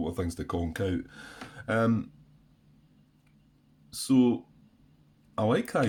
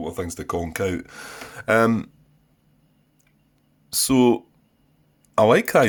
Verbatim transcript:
of things to conk out. Um, so I like the